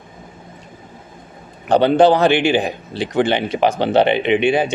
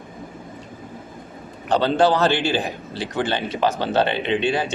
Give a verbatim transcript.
अब बंदा वहाँ रेडी रहे, लिक्विड लाइन के पास बंदा रेडी रहे।